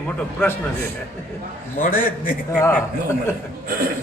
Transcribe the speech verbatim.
મોટો પ્રશ્ન છે મળે જ નહીં. હા ન મળે.